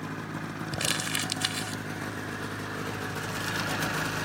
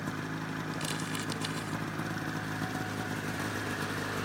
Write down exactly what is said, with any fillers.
(no speech)